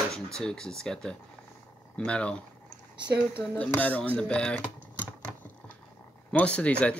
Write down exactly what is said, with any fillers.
version too, because it's got the metal, so the, the metal in the back. Most of these I think